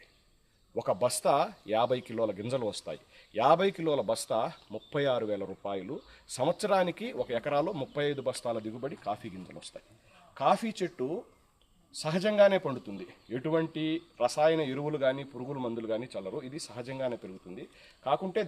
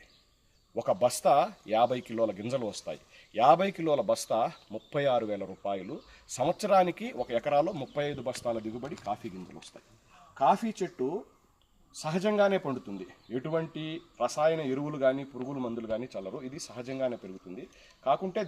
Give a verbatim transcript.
ఒక బస్తా యాభై కిలోల గింజలు వస్తాయి. యాభై కిలోల బస్తా ముప్పై ఆరు వేల రూపాయలు. సంవత్సరానికి ఒక ఎకరాలో ముప్పై ఐదు బస్తాల దిగుబడి కాఫీ గింజలు వస్తాయి. కాఫీ చెట్టు సహజంగానే పండుతుంది. ఎటువంటి రసాయన ఎరువులు కానీ పురుగుల మందులు కానీ చల్లరు. ఇది సహజంగానే పెరుగుతుంది. కాకుంటే